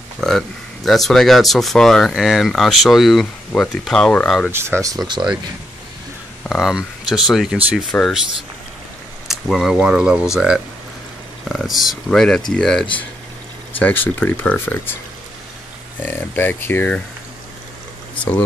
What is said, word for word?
But that's what I got so far, and I'll show you what the power outage test looks like, um, just so you can see first where my water level's at. Uh, it's right at the edge. It's actually pretty perfect. And back here, it's a little